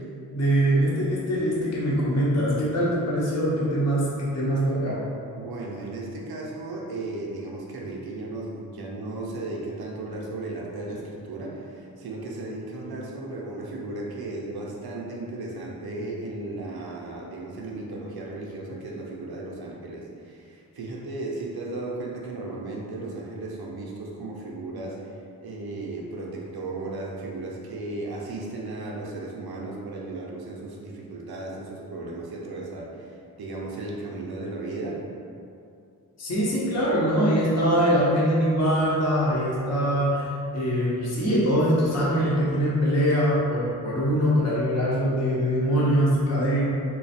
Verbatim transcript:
de este, este, este que me comentas. ¿Qué tal te pareció? ¿Qué temas, qué temas toca? Bueno, en este caso, eh, digamos que Rilke ya no, ya no se dedica tanto a hablar sobre el arte de la escritura, sino que se dedica a hablar sobre una figura que es bastante interesante en la, digamos, en la mitología religiosa, que es la figura de los ángeles. Fíjate si te has dado cuenta que normalmente los ángeles son vistos como figuras eh, protectoras, figuras que asisten a los seres humanos para ayudarlos en sus dificultades, en sus problemas y atravesar, digamos, el camino de la vida. Sí, sí, claro, ¿no? Ahí está el Nibbana, ahí está, eh, sí, todos estos ángeles que tienen peleas por, por uno para liberarlos de, de demonios y cadenas.